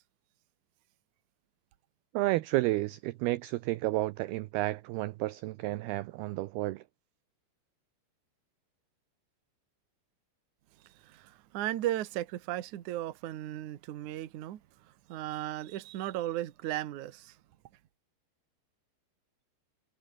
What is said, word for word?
Uh, it really is. It makes you think about the impact one person can have on the world. And the sacrifices they often to make, you know, uh, it's not always glamorous.